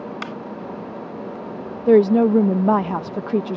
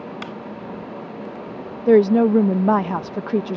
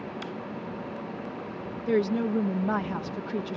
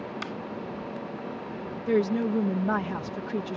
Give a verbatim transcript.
There is no room in my house for creatures